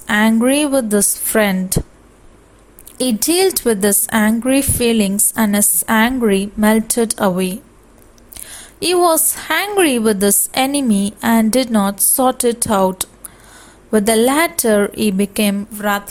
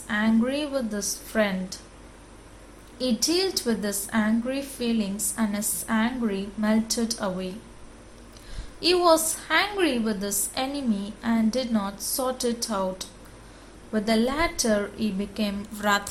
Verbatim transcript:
angry with his friend. He dealt with his angry feelings and his anger melted away. He was angry with his enemy and did not sort it out. With the latter, he became wrathful.